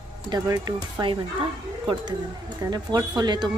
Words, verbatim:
Double two five ಅಂತ ಕೊಡ್ತಿದ್ದೀನಿ. ಯಾಕಂದರೆ portfolio ತುಂಬ